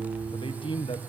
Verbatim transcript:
But they deemed that